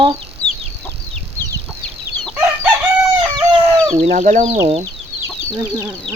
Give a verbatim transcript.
Uy, nagalaw mo.